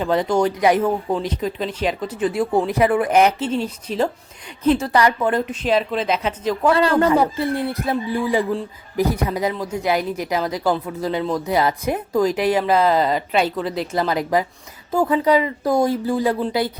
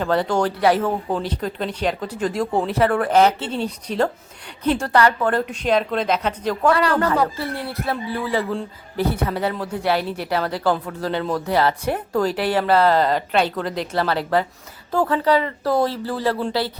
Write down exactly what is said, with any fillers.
বলে। তো ওই যাই হোক কৌনিশকে একটুখানি শেয়ার করছে, যদিও কৌনিশ আর ওর একই জিনিস ছিল, কিন্তু তারপরে একটু শেয়ার করে দেখাচ্ছে যে কত আমরা মকটেল নিয়ে নিয়েছিলাম ব্লু লাগুন, বেশি ঝামেলার মধ্যে যায়নি, যেটা আমাদের কমফোর্ট জোনের মধ্যে আছে। তো এটাই আমরা ট্রাই করে দেখলাম আরেকবার। তো ওখানকার তো ওই ব্লু লাগুনটাই